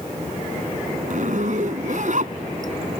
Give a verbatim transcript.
(no speech)